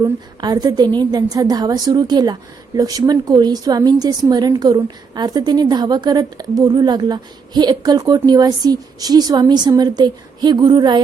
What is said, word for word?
आर्ततेने त्यांचा धावा सुरू केला. लक्ष्मण कोळी स्वामींचे स्मरण करून आर्ततेने धावा करत बोलू लागला, हे अक्कलकोट निवासी श्री स्वामी समर्थ, हे गुरुराया